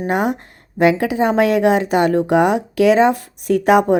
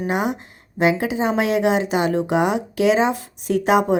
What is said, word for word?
వెంకటరామయ్య గారి తాలూకా care of Seethapuram